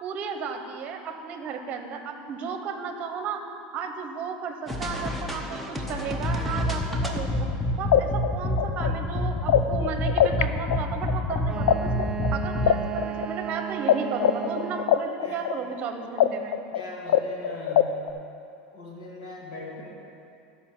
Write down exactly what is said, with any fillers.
पूरी आजादी है अपने घर के अंदर, आप जो करना चाहो ना आज वो कर सकते हैं। आज आपको ना कोई कुछ कहेगा ना आज आपको कुछ रोकेगा। तो आप ऐसा कौन सा काम है जो आपको मन है कि मैं करना चाहता हूँ बट मैं कर नहीं पाता हूँ, इसको अगर मुझे ऐसे परमिशन मिले मैं तो यही करूंगा, तो उस दिन आप पूरे दिन क्या करोगे चौबीस घंटे में? यार उस दिन उस दिन मैं बेड पे